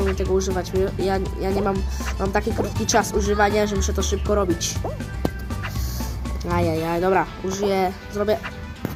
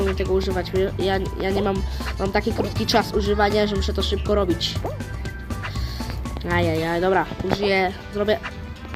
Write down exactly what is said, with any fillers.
tego używać. Ja, ja nie mam, mam taki krótki czas używania, że muszę to szybko robić. Ajajaj, dobra, użyję, zrobię